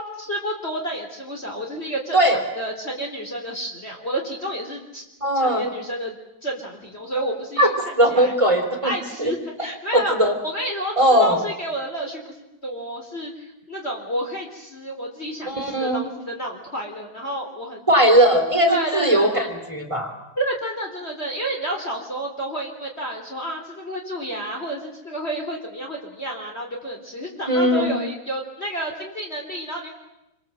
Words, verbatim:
吃不多，但也吃不少，我就是一个正常的成年女生的食量，我的体重也是成年女生的正常体重，所以我不是一个看起来爱吃，没有没有，我跟你说，吃东西给我的乐趣不是多，是那种我可以吃我自己想吃的东西的那种快乐，然后我很快乐，应该是自由感觉吧。对，真的真的真的，因为你知道小时候都会因为大人说啊吃这个会蛀牙，或者是吃这个会会怎么样会怎么样啊，然后你就不能吃。长大之后有有那个经济能力，然后你